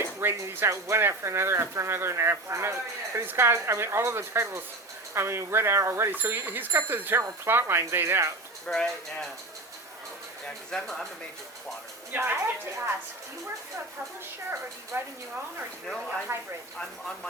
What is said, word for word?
rating these out one after another, after another, and after another. But he's got, I mean, all of the titles, I mean, read out already. So he's got the general plot line laid out. Right, yeah. Yeah, because I'm, I'm a major plotter. Yeah, I have to ask, do you work for a publisher, or do you write on your own, or do you no, do a hybrid? I'm on my